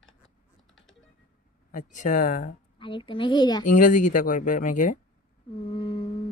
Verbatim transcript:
আচ্ছা আরেকটা মেঘেইরা ইংরেজি কিতা কইবে মেঘে